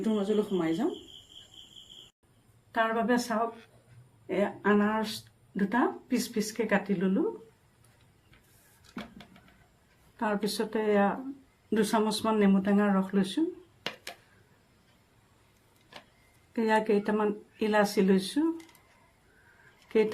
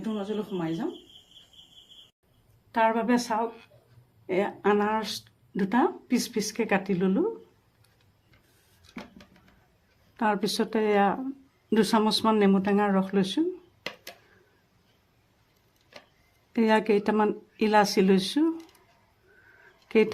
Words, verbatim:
মাজলৈ সোমাই যাম। তাৰ বাবে চাওক এই আনাৰস দুটা পিচ পিচকৈ কাটি ল'লোঁ। তাৰপিছতে এয়া দুচামুচমান নেমু টেঙাৰ ৰস লৈছোঁ। এয়া কেইটামান ইলাচি লৈছোঁ।